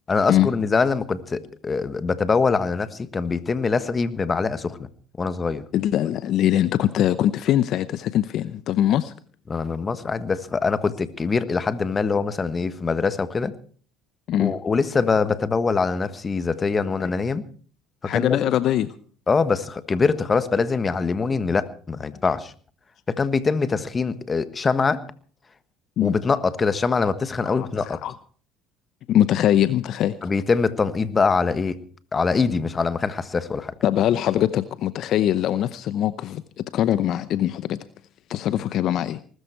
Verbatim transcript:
انا اذكر ان امم. زمان لما كنت آه، بتبول على نفسي كان بيتم لسعي بمعلقه سخنه وانا صغير. لا لا، ليه؟ ليه انت كنت كنت فين ساعتها؟ ساكن فين؟ انت في مصر؟ انا من مصر عادي، بس انا كنت كبير الى حد ما، اللي هو مثلا ايه في مدرسه وكده، امم. و- ولسه ب- بتبول على نفسي ذاتيا وانا نايم. فكان حاجة لا لازم، إرادية. اه بس كبرت خلاص، فلازم يعلموني ان لا ما ينفعش. فكان بيتم تسخين آه، شمعة، مم. وبتنقط كده الشمعة لما بتسخن قوي بتنقط. متخيل متخيل. فبيتم التنقيط بقى على ايه، على ايدي مش على مكان حساس ولا حاجة. طب هل حضرتك متخيل لو نفس الموقف اتكرر مع ابن حضرتك تصرفك هيبقى مع ايه؟